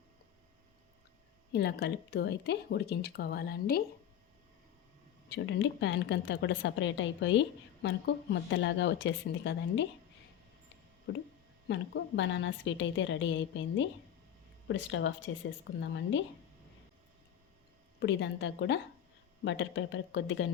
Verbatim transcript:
ఇలా కలుపుతూ అయితే ఉడికించుకోవాలండి. చూడండి ప్యాన్కి అంతా కూడా సపరేట్ అయిపోయి మనకు ముద్దలాగా వచ్చేసింది కదండి. ఇప్పుడు మనకు బనానా స్వీట్ అయితే రెడీ అయిపోయింది. ఇప్పుడు స్టవ్ ఆఫ్ చేసేసుకుందామండి. ఇప్పుడు ఇదంతా కూడా బటర్ పేపర్ కొద్దిగా